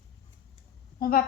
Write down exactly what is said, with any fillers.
On va